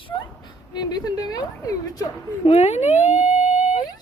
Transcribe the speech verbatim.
እንዴት እንደሚያምር ብቻ ወይኔ